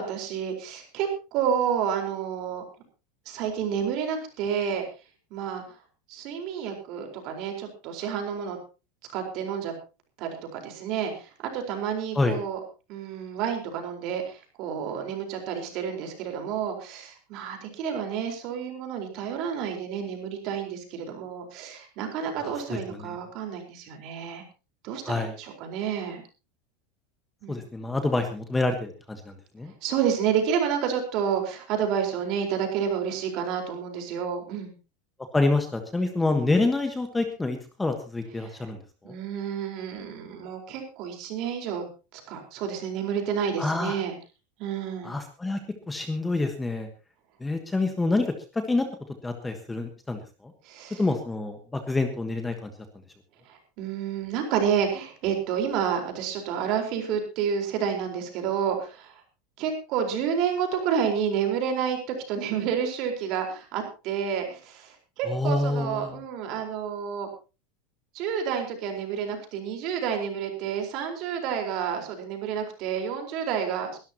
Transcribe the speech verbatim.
私、結構、あの、最近眠れなくて、まあ、睡眠薬とかね、ちょっと市販のものを使って飲んじゃったりとかですね。あとたまにはい。こう、うん、ワインとか飲んで、こう眠っちゃったりしてるんですけれども、まあ、できればね、そういうものに頼らないでね、眠りたいんですけれども、なかなかああ、そうどうしたらいいのですよね。かわかんないんですよね。どうしたらはい。いいんでしょうかね。うん。そうですね、ま、アドバイスを求められてるって感じなんですね。そうですね、できればなんかちょっとアドバイスをね、いただければ嬉しいかなと思うんですよ。うん。わかりました。ちなみにその、あの、寝れない状態っていうのはいつから続いていらっしゃるんですか？うーん、もう結構いちねん以上つかそうですね、眠れてないですあね。うあ、ああ、ん。それは結構しんどいですね。ええ、ちなみにその何かきっかけになったことってあったりするしたんですか？それともその漠然と寝れない感じだったんでしょうか？うーん、なんかね、えっと今、私ちょっとアラフィフっていう世代なんですけど、結構じゅうねんごとくらいに眠れない時と眠れる周期があって、結構その、ああ、うん、あのじゅう代の時は眠れなくて、にじゅう代眠れて、さんじゅう代がそうで眠れなくて、よんじゅう代が